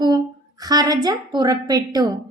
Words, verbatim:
ഖറജ പുറപ്പെട്ടു.